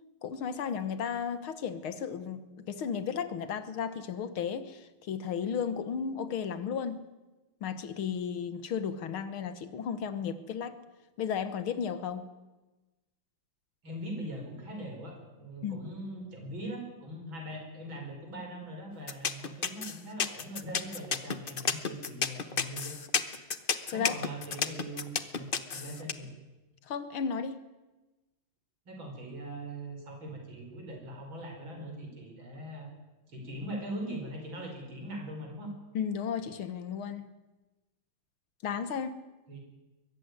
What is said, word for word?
cũng nói sao nhỉ, người ta phát triển cái sự cái sự nghiệp viết lách của người ta ra thị trường quốc tế thì thấy lương cũng ok lắm luôn. Mà chị thì chưa đủ khả năng nên là chị cũng không theo nghiệp viết lách. Bây giờ em còn viết nhiều không? Ừ. Thực ra không, em nói đi. Ừ, đúng rồi, chị chuyển ngành luôn. Đoán xem.